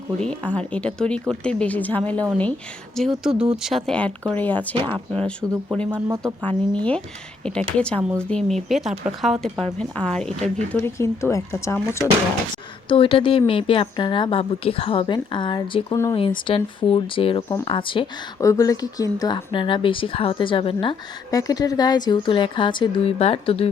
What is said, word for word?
করি। আর এটা তৈরি করতে বেশি ঝামেলাও নেই, যেহেতু দুধ সাথে অ্যাড করে আছে। আপনারা শুধু পরিমাণ মতো পানি নিয়ে এটাকে চামচ দিয়ে মেপে তারপর খাওয়াতে পারবেন। আর এটার ভিতরে কিন্তু একটা চামচও দেওয়া আছে, তো ওইটা দিয়ে মেপে আপনারা বাবুকে খাওয়াবেন। আর যে কোনো ইনস্ট্যান্ট ফুড যেরকম আছে ওইগুলোকে কিন্তু আপনারা বেশি খাওয়াতে যাবেন না। প্যাকেটের গায়ে যেহেতু লেখা আছে দুইবার, তো দুই